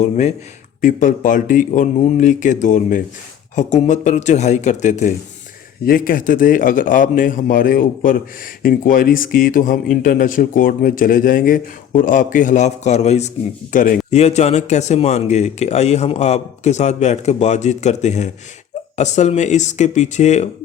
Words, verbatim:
दौर में people party और नून लीग के दौर में हुकूमत पर चढ़ाई करते थे। ये कहते थे अगर आपने हमारे ऊपर इंक्वायरीज की तो हम इंटरनेशनल कोर्ट में चले जाएंगे और आपके खिलाफ कार्रवाई करेंगे। ये अचानक कैसे मान गए कि आइए हम आपके साथ बैठ कर बातचीत करते हैं। असल में इसके पीछे